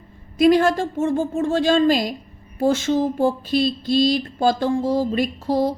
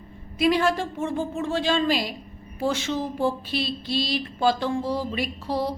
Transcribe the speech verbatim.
তিনি হয়তো পূর্ব পূর্ব জন্মে পশু পক্ষী কীট পতঙ্গ বৃক্ষ